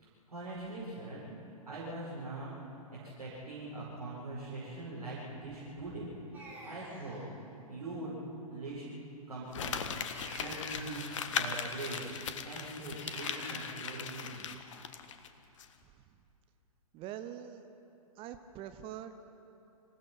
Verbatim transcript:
Honestly, sir, I was not expecting a conversation like this today. I thought you would list companies, strategies, collaborate, and say this can really be. Well, I preferred